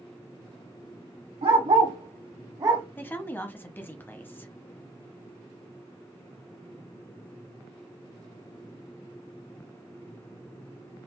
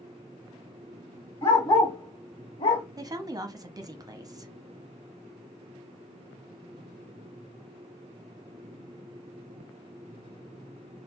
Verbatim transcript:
They found the office a busy place.